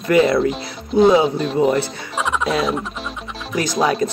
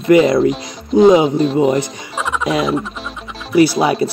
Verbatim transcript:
very lovely voice. And please like and